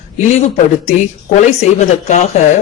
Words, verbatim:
இழிவுபடுத்தி கொலை செய்வதற்காக